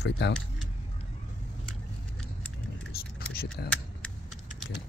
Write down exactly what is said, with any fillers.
three pounds. Just push it down. Okay.